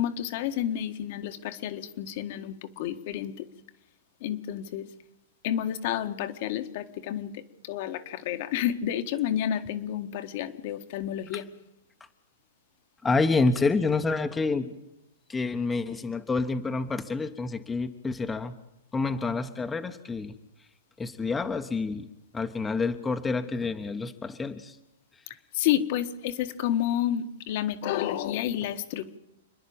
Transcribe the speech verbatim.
Como tú sabes, en medicina los parciales funcionan un poco diferentes, entonces hemos estado en parciales prácticamente toda la carrera. De hecho, mañana tengo un parcial de oftalmología. Ay, ¿en serio? Yo no sabía que, que en medicina todo el tiempo eran parciales. Pensé que pues era como en todas las carreras que estudiabas y al final del corte era que tenías los parciales. Sí, pues esa es como la metodología y la estructura